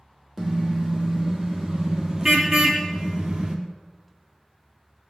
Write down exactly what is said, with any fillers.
(no speech)